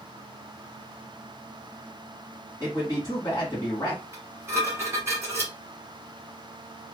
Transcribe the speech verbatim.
It would be too bad to be wrecked.